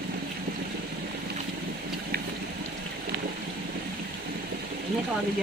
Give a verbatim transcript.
Ini kalau di